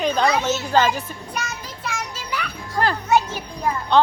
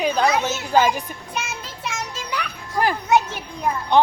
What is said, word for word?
Arabayı güzelce sık. Kendi kendime havuza gidiyor.